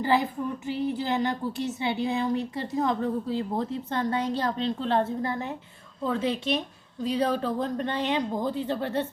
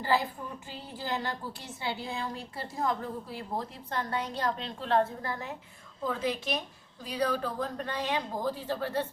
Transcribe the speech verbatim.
Dry Frooti जो है ना कुकीज़ रेडी है। उम्मीद करती हूँ आप लोगों को ये बहुत ही पसंद आएंगे। आपने इनको लाजमी बनाना है। और देखें विदाउट ओवन बनाए हैं, बहुत ही ज़बरदस्त